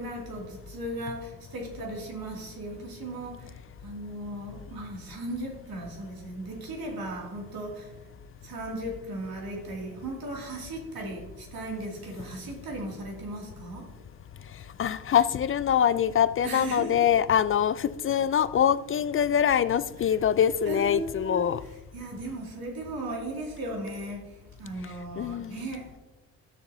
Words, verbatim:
なると頭痛がしてきたりしますし、私もあの、まあ、さんじゅっぷん、そうですね、できれば本当さんじゅっぷん歩いたり、本当は走ったりしたいんですけど、走ったりもされてますか？あ、走るのは苦手なのであの普通のウォーキングぐらいのスピードですね、いつも。いやでもそれでもいいですよね。あの、うん、ね、